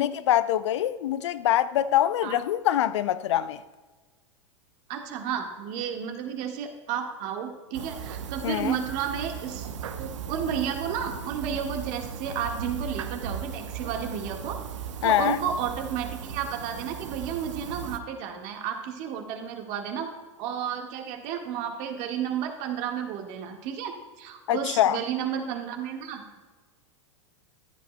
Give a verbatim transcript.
की बात हो गई, मुझे एक बात बताओ, मैं हाँ रहूं कहाँ पे मथुरा में? अच्छा, हाँ, ये मतलब कि जैसे आप आओ, ठीक है, तो फिर हम्म। मथुरा में इस उन भैया को ना उन भैया को जैसे आप जिनको लेकर जाओगे टैक्सी वाले भैया को, तो हाँ। उनको ऑटोमेटिकली आप बता देना कि भैया मुझे ना वहां पे जाना है, आप किसी होटल में रुकवा देना। और क्या कहते हैं, वहां पे गली नंबर पंद्रह में बोल देना, ठीक है। उस अच्छा। गली नंबर पंद्रह में ना